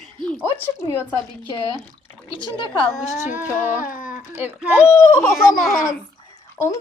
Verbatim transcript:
O çıkmıyor tabii ki. İçinde kalmış çünkü o. Evet. Oo, olamaz. Onu